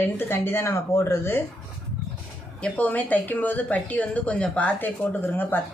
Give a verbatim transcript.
Length கண்டி தான் நம்ம போடுறது. எப்போவுமே தைக்கும்போது பட்டி வந்து கொஞ்சம் பார்த்தே போட்டுக்கிறோங்க. பத்